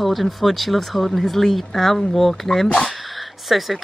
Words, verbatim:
holding Fudge. She loves holding his lead now and walking him. So, so